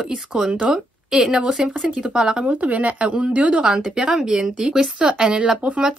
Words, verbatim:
in sconto e ne avevo sempre sentito parlare molto bene. È un deodorante per ambienti, questo è nella profumazione